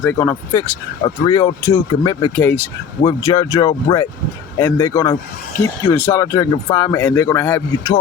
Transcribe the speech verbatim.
They're going to fix a three oh two commitment case with Judge Earl Brett, and they're going to keep you in solitary confinement, and they're going to have you tortured.